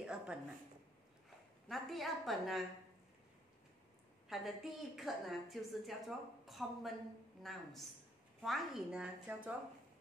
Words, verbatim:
apa呢？那第二本呢，它的第一课呢，就是叫做 common nouns， 华语呢叫做